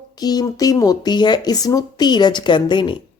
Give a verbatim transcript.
ਕੀਮਤੀ ਮੋਤੀ ਹੈ, ਇਸ ਨੂੰ ਧੀਰਜ ਕਹਿੰਦੇ ਨੇ।